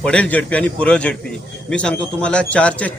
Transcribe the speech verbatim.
पडेल झेडपी आणि पुरळ झेडपी. मी सांगतो तुम्हाला चारच्या